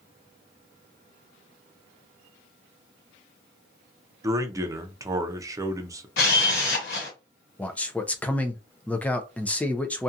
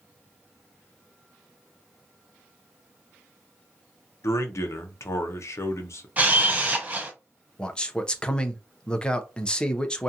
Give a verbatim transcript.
During dinner, Torres showed himself. Watch what's coming. Look out and see which way.